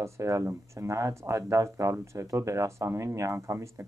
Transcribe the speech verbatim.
հասարակայում, չնայած այդ դաշտ գալուց հետո դերասանուհին միանգամից